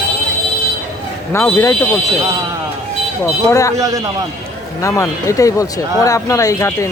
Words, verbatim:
নাও বিরাইতে বলছে, পরে নামান নামান এটাই বলছে, পরে আপনারা এই ঘাটে